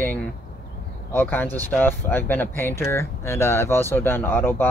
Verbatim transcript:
all kinds of stuff. I've been a painter, and uh, I've also done Autobot.